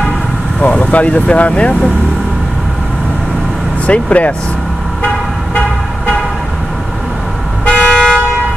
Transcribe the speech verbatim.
Ó, localiza a ferramenta. Sem pressa.